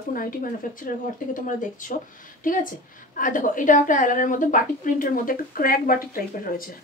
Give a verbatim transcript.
Nightie ম্যানুফ্যাকচারের ঘর থেকে তোমরা দেখছো, ঠিক আছে। আর দেখো এটা একটা অ্যালানের মধ্যে বাটিক প্রিন্টের মধ্যে একটা ক্র্যাক বাটিক টাইপের রয়েছে,